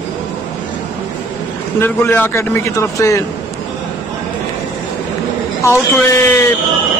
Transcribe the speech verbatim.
निर्गुलिया academy की तरफ से आउट हुए।